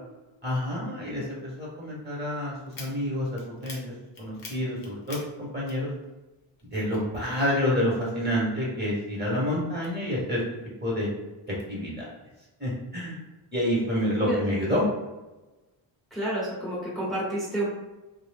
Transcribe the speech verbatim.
Ajá, y les empezó a comentar a sus amigos, a su gente, a sus conocidos, sobre todo a sus compañeros, de lo padre o de lo fascinante que es ir a la montaña y hacer este tipo de de actividades. Y ahí fue mi lo que me ayudó. Claro, o sea, como que compartiste